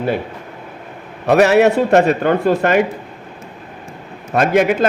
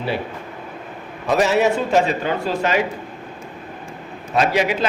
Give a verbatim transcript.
નહીં. હવે અહીંયા શું થશે? ત્રણસો સાઠ ભાગ્યા કેટલા